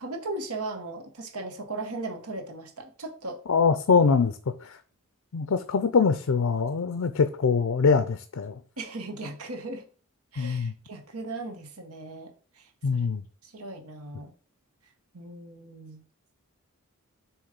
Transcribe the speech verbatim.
カブトムシはもう確かにそこら辺でも取れてました。ちょっと、ああ、そうなんですか。私、カブトムシは結構レアでしたよ。逆、うん。逆なんですね。それ面うん。白いな。うーん。